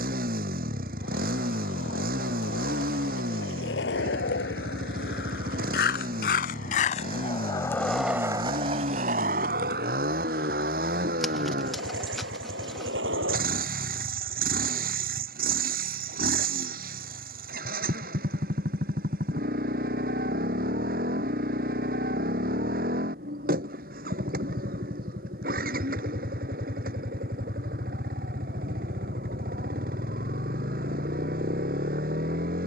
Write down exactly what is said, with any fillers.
(no speech)